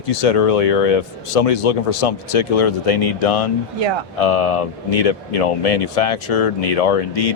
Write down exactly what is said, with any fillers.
you said earlier, if somebody's looking for something particular that they need done, yeah, uh, need it, you know, manufactured, need R and D